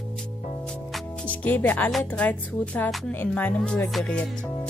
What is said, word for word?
Ich gebe alle drei Zutaten in meinem Rührgerät.